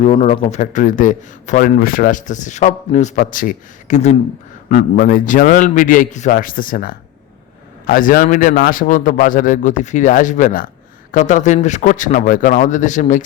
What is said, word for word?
বিভিন্ন রকম ফ্যাক্টরিতে ফরেন ইনভেস্টর আসতেছে, সব নিউজ পাচ্ছি, কিন্তু মানে জেনারেল মিডিয়ায় কিছু আসতেছে না। আর জেনারেল মিডিয়া না আসা পর্যন্ত বাজারের গতি ফিরে আসবে না, কারণ তারা তো ইনভেস্ট করছে না ভয়। কারণ আমাদের দেশে